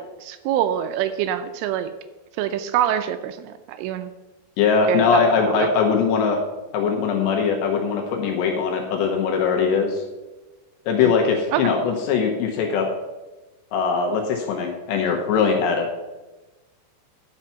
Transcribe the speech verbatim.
school or like, you know, to like, for like a scholarship or something like that? You want Yeah, no, I, I, I wouldn't want to, I wouldn't want to muddy it. I wouldn't want to put any weight on it other than what it already is. That'd be like if, okay. you know, let's say you, you take up, uh, let's say swimming and you're brilliant at it.